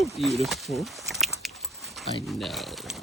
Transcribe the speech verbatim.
Beautiful. I know.